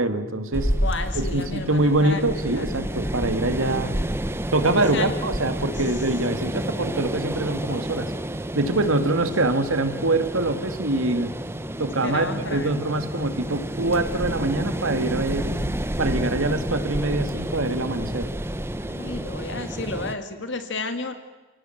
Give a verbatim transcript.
Entonces, wow, sí, es un sitio muy bonito, sí, exacto, para ir allá. Toca madrugar, ¿no? O sea, porque desde Villavicencio hasta Puerto López siempre son como dos horas. De hecho, pues nosotros nos quedamos, era en Puerto López y tocaba madrugar desde nosotros más como tipo cuatro de la mañana para ir a ver, para llegar allá a las cuatro y media, cinco, a ver el amanecer. Y voy a decirlo, voy a decir, porque ese año